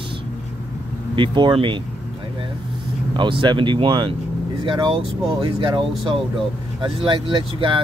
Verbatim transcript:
before me. Amen. I was seventy-one. He's got an old soul. He's got an old soul, though. I just like to let you guys